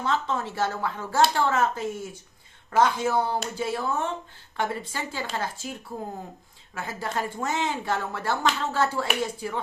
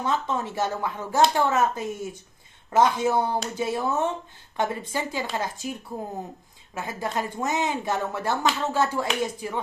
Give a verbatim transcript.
مطوني قالوا محروقات اوراقك. راح يوم وجا يوم قبل بسنتين خل احكي لكم، رحت دخلت وين؟ قالوا مدام محروقات وايستي روح